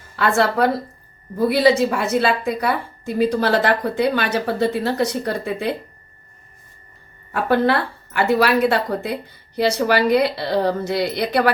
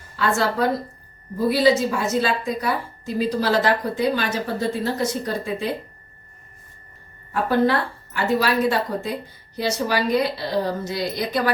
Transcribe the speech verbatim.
आज आपण भुगीला जी भाजी लागते का ती मी तुम्हाला दाखवते माझ्या पद्धतीने कशी करते ते। आपण ना आधी वांगे दाखवते। हे असे वांगे म्हणजे एका